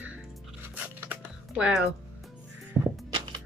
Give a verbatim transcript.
Wow.